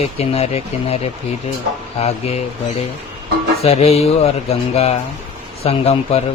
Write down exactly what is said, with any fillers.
किनारे किनारे फिर आगे बढ़े, सरयू और गंगा संगम पर